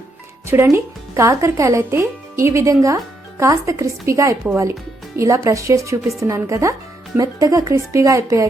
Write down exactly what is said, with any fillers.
చూడండి, కాకరకాయలు అయితే ఈ విధంగా కాస్త క్రిస్పీగా అయిపోవాలి. ఇలా ప్రెస్ చేసి చూపిస్తున్నాను కదా, మెత్తగా క్రిస్పీగా అయిపోయాయి